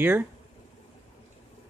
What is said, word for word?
Here